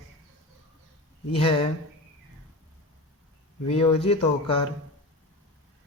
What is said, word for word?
यह वियोजित होकर